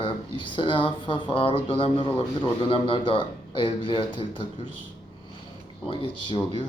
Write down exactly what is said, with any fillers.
İlk sene hafif hafif ağrı dönemler olabilir. O dönemlerde el bileğe teli takıyoruz. Ama geçici oluyor.